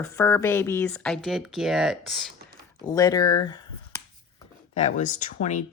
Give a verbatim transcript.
For fur babies, I did get litter. That was twenty